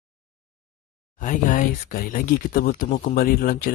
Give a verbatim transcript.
Hai guys, sekali lagi kita bertemu kembali dalam channel